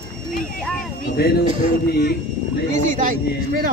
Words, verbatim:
โอเคดูผู้ที่ไม่รู้